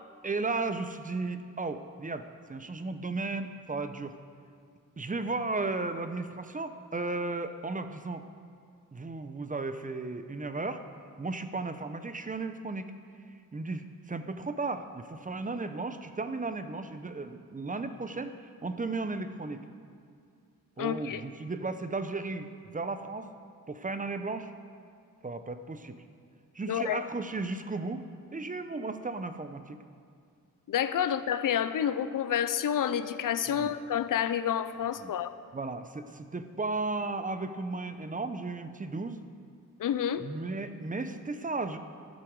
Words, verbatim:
Et là, je me suis dit, oh, regarde, c'est un changement de domaine, ça va être dur. Je vais voir euh, l'administration euh, en leur disant, vous, vous avez fait une erreur, moi je suis pas en informatique, je suis en électronique. Ils me disent, c'est un peu trop tard, il faut faire une année blanche, tu termines l'année blanche, et de- euh, l'année prochaine, on te met en électronique. Oh, Ok. je me suis déplacé d'Algérie vers la France pour faire une année blanche, ça va pas être possible. Je me suis Ouais. accroché jusqu'au bout et j'ai eu mon master en informatique. D'accord, donc tu as fait un peu une reconversion en éducation Voilà. quand tu es arrivé en France, quoi. Voilà, c'est- c'était pas avec une moyenne énorme, j'ai eu un petit douze, Mhm. mais, mais c'était ça.